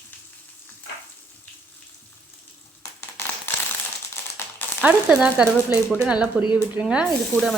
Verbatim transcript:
அடுத்ததாக கருவேப்பிலையை போட்டு நல்லா பொரிய விட்டுருங்க. இது கூட